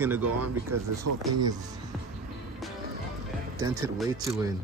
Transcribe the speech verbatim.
gonna go on because this whole thing is dented way too in.